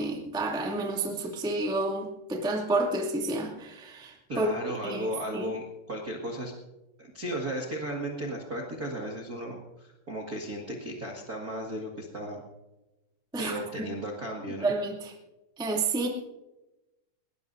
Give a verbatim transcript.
eh, dar al menos un subsidio de transporte, si sea, Claro, porque algo, algo, sí, cualquier cosa es... Sí, o sea, es que realmente en las prácticas a veces uno como que siente que gasta más de lo que está eh, obteniendo a cambio, ¿no? realmente. Eh, sí,